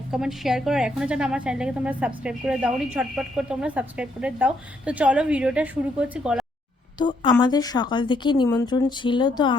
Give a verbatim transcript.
Comment share করো। এখনও যেন আমার চ্যানেলটাকে তোমরা সাবস্ক্রাইব করে দাওনি, ঝটপট করে তোমরা সাবস্ক্রাইব করে দাও। তো চলো ভিডিওটা শুরু করছি। গলা তো আমাদের সকাল থেকে নিমন্ত্রণ ছিল, তো